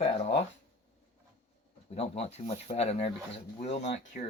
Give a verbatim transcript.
fat off. We don't want too much fat in there because it will not cure